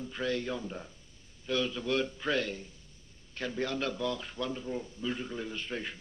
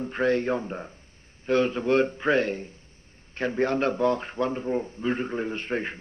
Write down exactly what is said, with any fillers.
Pray yonder. So as the word pray can be under Bach's wonderful musical illustration.